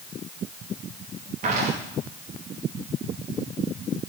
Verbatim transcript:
(no speech)